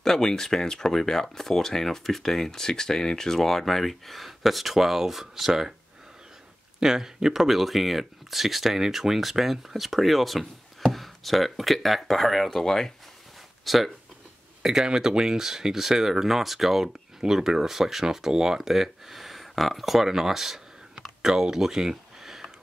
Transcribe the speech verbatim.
That wingspan's probably about fourteen or fifteen, sixteen inches wide maybe. That's twelve, so yeah, you're probably looking at sixteen inch wingspan. That's pretty awesome. So we'll get Akbar out of the way. So again with the wings, you can see they're a nice gold, a little bit of reflection off the light there. Uh, quite a nice gold looking